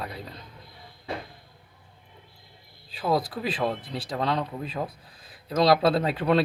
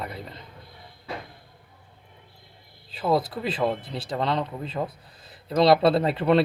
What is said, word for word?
লাগাইবেন। সহজ, খুবই সহজ, জিনিসটা বানানো খুবই সহজ এবং আপনাদের মাইক্রোফোনে